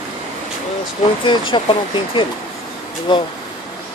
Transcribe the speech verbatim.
Jag ska inte köpa någonting till. Det var